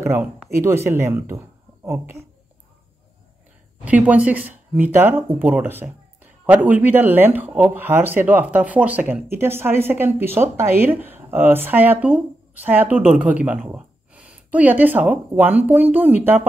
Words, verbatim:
ground এইটো হৈছে লেম্পটো ওকে three point six metre ওপৰত আছে what will be the length of her shadow after four seconds এতিয়া four second পিছত তাইৰ ছায়াটো ছায়াটো দৈৰ্ঘ্য কিমান হ'ব তো ইয়াতে চাওক one point two মিটাৰ